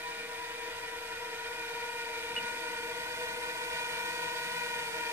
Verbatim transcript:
(no speech)